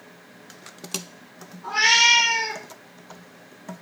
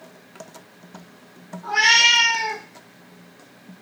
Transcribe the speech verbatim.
(no speech)